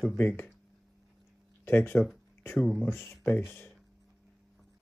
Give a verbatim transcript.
too big, takes up too much space.